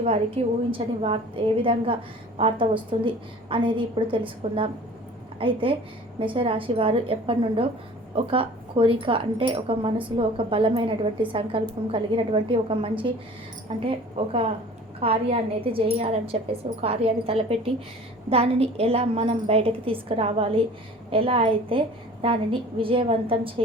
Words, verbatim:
వారికి ఊహించని వార్త ఏ విధంగా వార్త వస్తుంది అనేది ఇప్పుడు తెలుసుకుందాం. అయితే మేషరాశి వారు ఎప్పటి నుండో ఒక కోరిక అంటే ఒక మనసులో ఒక బలమైనటువంటి సంకల్పం కలిగినటువంటి ఒక మంచి అంటే ఒక కార్యాన్ని అయితే చేయాలని చెప్పేసి ఒక కార్యాన్ని తలపెట్టి దానిని ఎలా మనం బయటకు తీసుకురావాలి, ఎలా అయితే దానిని విజయవంతం చే